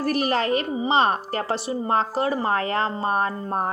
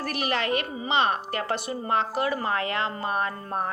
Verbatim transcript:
दिलेला आहे मा, त्यापासून माकड, माया, मान, मान